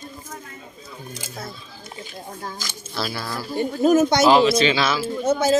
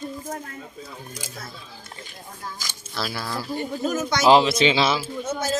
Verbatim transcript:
ซื้อด้วยไหมเอาน้ำนู่นไปอ๋อมาซื้อน้ำไปเลย